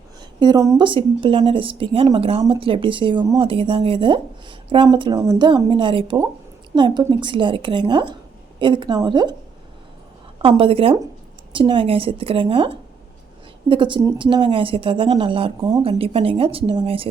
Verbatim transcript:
இது ரொம்ப சிம்பிளான ரெசிபிங்க. நம்ம கிராமத்தில் எப்படி செய்வோமோ அதே தாங்க இது. கிராமத்தில் நம்ம வந்து அம்மியில் அரைப்போம். நான் இப்போ மிக்சியில் அரைக்கிறேங்க. இதுக்கு நான் ஒரு ஐம்பது கிராம் சின்ன வெங்காயம் சேர்த்துக்கிறேங்க. இதுக்கு சின்ன சின்ன வெங்காயம் சேர்த்தா தாங்க நல்லாயிருக்கும். கண்டிப்பாக நீங்கள் சின்ன வெங்காயம் சேர்த்து